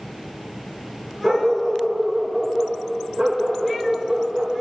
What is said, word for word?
(no speech)